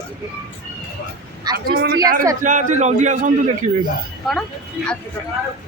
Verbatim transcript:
ଜଲ୍ଦି ଆସନ୍ତୁ ଦେଖିବେ କ'ଣ